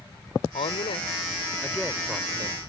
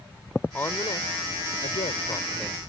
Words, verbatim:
On you know, adjust softness.